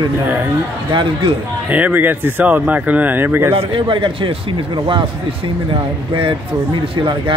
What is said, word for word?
Yeah, God is good. And everybody got to see Michael nine. Everybody, well, got, everybody got a chance to see me. It's been a while since they seen me. Now I'm glad for me to see a lot of guys.